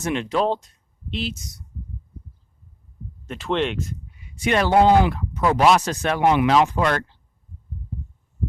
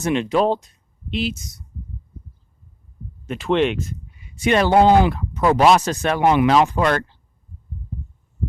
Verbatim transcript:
an adult eats the twigs. See that long proboscis, that long mouth part?